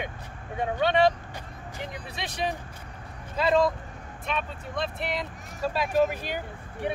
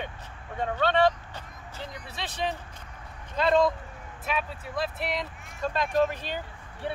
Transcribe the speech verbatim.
We're gonna run up, get in your position, pedal, tap with your left hand, come back over here.